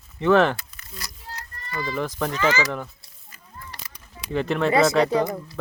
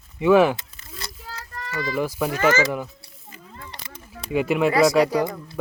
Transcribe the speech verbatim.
ಇವ ಹೌದಲ್ಲ sponge type ಅದಲ್ಲ ಈಗ ತಿನ್ಮೈ ತೊಳಕಾಯ್ತು